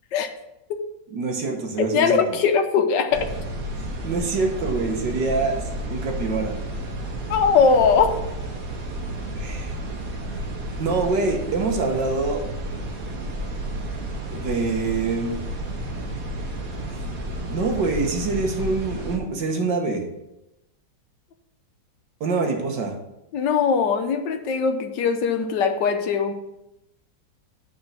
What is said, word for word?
No es cierto, serás un Ya no sapo. quiero jugar. No es cierto, güey, serías un capibara. ¡Oh! No, güey, hemos hablado de... No, güey, sí serías un, un- serías un ave, una mariposa. No, siempre te digo que quiero ser un tlacuache.